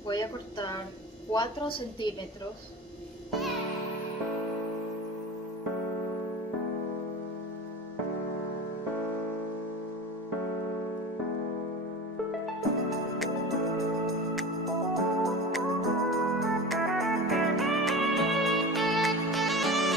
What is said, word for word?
Voy a cortar cuatro centímetros.